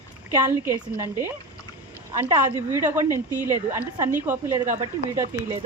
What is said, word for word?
క్యాన్లకి వేసిందండి. అంటే అది వీడియో కూడా నేను తీయలేదు, అంటే సన్నీ కోపలేదు కాబట్టి వీడియో తీయలేదు.